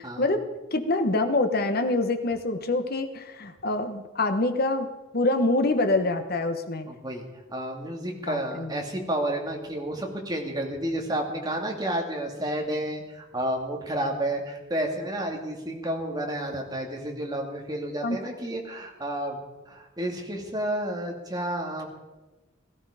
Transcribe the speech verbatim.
हाँ, मतलब कितना दम होता है ना म्यूजिक में, सोचो कि अ, आदमी का पूरा मूड ही बदल जाता है उसमें। वही म्यूजिक का वाकई में। ऐसी पावर है ना कि वो सब कुछ चेंज कर देती है। जैसे आपने कहा ना कि आज सैड है, मूड खराब है, तो ऐसे में ना अरिजीत सिंह का वो गाना याद आता है, जैसे जो लव में फेल हो जाते हैं ना कि आ, इश्क सच्चा